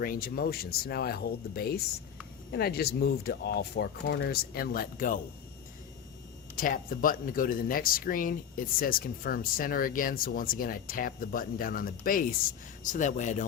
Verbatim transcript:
range of motion. So now I hold the base and I just move to all four corners and let go. Tap the button to go to the next screen. It says confirm center again, so once again I tap the button down on the base so that way I don't